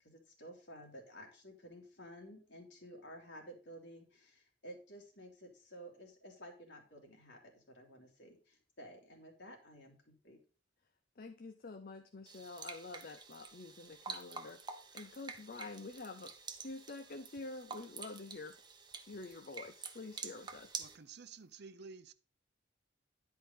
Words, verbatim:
because it's still fun, but actually putting fun into our habit building, it just makes it so it's, it's like you're not building a habit is what I want to say say. And with that, I am complete. Thank you so much, Michelle. I love that about using the calendar. And Coach Brian, we have a few seconds here. We'd love to hear hear your voice. Please share with us. Well, consistency leads